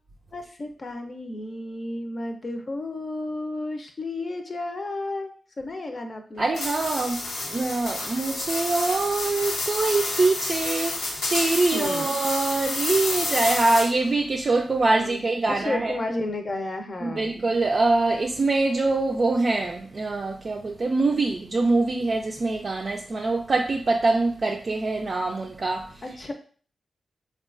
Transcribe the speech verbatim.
मस्तानी मदहोश लिए जाए। सुना है ये गाना आपने? अरे हाँ, मुझे और कोई खींचे तेरी और लिए जाए। हाँ, ये भी किशोर कुमार जी का ही गाना किशोर है। कुमार जी ने गाया है। हाँ बिल्कुल। अ, इसमें जो वो है अ, क्या बोलते हैं, मूवी जो मूवी है जिसमें ये गाना इस्तेमाल है, वो कटी पतंग करके है नाम उनका। अच्छा